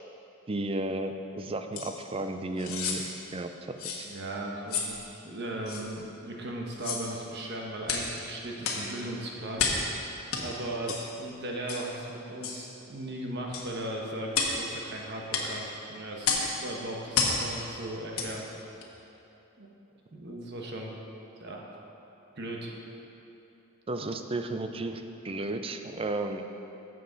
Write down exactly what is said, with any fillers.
die äh, Sachen abfragen, die ihr nicht gehabt hattet. Ja, also, ähm, wir können uns da aber nicht beschweren, weil eigentlich steht es im Bildungsplan. Aber der Lehrer hat es mit uns nie gemacht, weil er sagt, das ist ja kein Hardware. Und er ist also auch das nicht so erklärt. Das war schon, ja, blöd. Das ist definitiv blöd. Ähm,